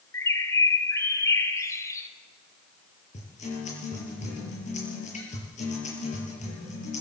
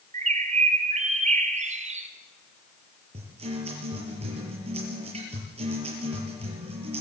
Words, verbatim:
(no speech)